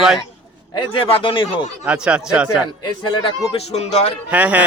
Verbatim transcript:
ভাই এই যে বাদনী হোক। আচ্ছা আচ্ছা আচ্ছা, এই ছেলেটা খুবই সুন্দর। হ্যাঁ হ্যাঁ